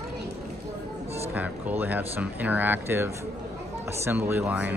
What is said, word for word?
This is kind of cool. They have some interactive assembly lines.